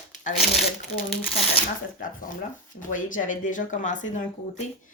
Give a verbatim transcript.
avec mes ailes chromie complètement cette plateforme-là. Vous voyez que j'avais déjà commencé d'un côté.